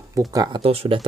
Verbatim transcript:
buka atau sudah